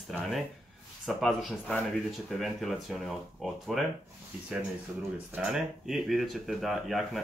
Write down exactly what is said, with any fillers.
strane. Sa pazušne strane vidjet ćete ventilacione otvore i s jedne i sa druge strane i vidjet ćete da jakna